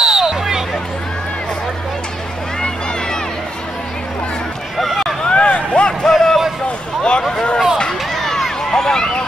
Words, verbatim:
Walk, Toto! Walk, Paris!